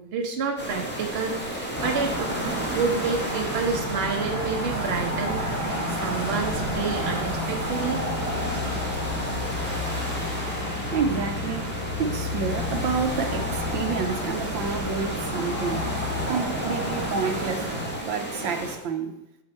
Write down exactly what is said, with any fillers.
It's not practical, but it would make people smile and maybe brighten someone's day unexpectedly. Exactly. It's more about the experience and the fun of doing something completely pointless but satisfying.